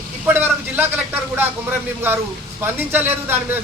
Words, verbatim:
ఇప్పటి వరకు జిల్లా కలెక్టర్ కూడా కొమరం భీం గారు స్పందించలేదు. దాని మీద